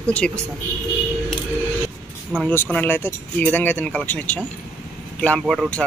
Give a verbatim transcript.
చూపిస్తాను. మనం చూసుకున్నట్లయితే ఈ విధంగా అయితే నేను కలెక్షన్ ఇచ్చా. క్లాంప్ కూడా రూట్స్